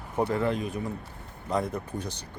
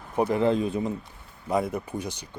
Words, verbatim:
법에나 요즘은 많이들 보셨을 거예요.